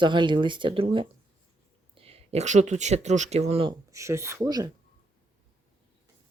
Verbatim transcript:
взагалі листя друге. Якщо тут ще трошки воно щось схоже,